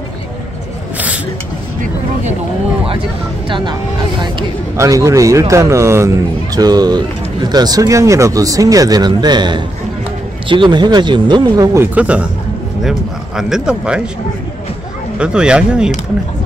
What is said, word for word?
그러게 너무 아직 작잖아. 아까 이렇게. 아니 그래 일단은 저 일단 석양이라도 생겨야 되는데 지금 해가 지금 넘어가고 있거든. 내가 안 된다고 봐야지. 그래도 야경이 이쁘네.